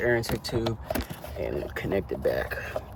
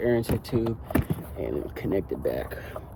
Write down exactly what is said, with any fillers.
air intake tube and connect it back.